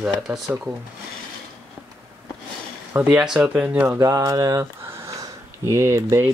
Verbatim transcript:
That that's so cool. O B S open, you know, got uh, yeah, baby.